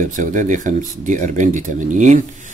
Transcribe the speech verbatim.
بسوداء دي خمس دي أربعين دي تمانين